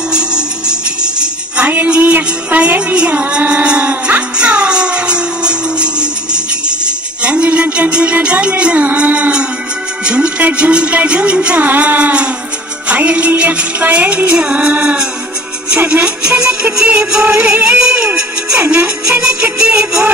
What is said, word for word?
पायलिया पायलिया गंगना गंगना गंगना झुमका झुमका झुमका पायलिया पायलिया छनक छनक के बोले छनक छनक के बोले।